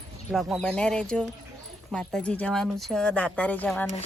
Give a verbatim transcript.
બ્લોગમાં બને રહેજો. માતાજી જવાનું છે, દાતારે જવાનું